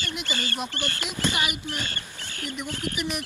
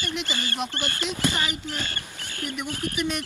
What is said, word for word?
पहले चलो इस बात को करते हैं साइड में। ये देखो कितने